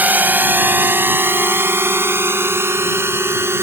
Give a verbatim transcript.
(no speech)